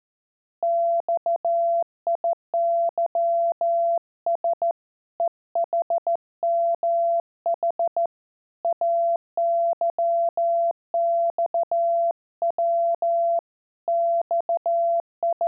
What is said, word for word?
(no speech)